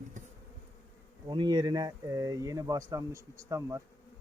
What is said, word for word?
Onun yerine e, yeni başlanmış bir çıtam var.